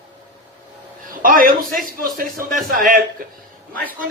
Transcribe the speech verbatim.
Ó, eu não sei se vocês são dessa época, mas quando